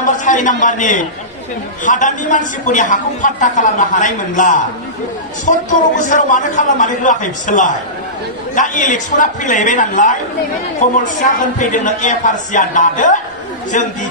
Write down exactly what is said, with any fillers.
number सारि नम्बरनि हादाननि मानसिफोरनि हाखौ फाट्टा खालामनो हानाय मोनब्ला सत्तर बोसोराव मानो खालामनानै होआखै बिसोरलाय दा इलेक्सना फैलायबाय नालाय कमल सिंहआ होनफैदोंनो एफआरसिआ दादो जों